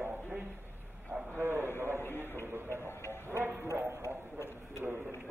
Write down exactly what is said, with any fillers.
Ensuite, après, j'aurais suivi sur le dossier en France, ou en France,